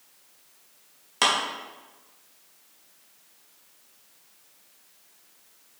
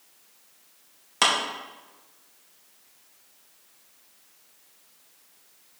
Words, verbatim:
(no speech)